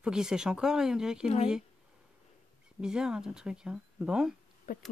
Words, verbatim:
Faut qu'il sèche encore, là, on dirait qu'il est ouais. mouillé. C'est bizarre, hein, ton truc. Hein. Bon.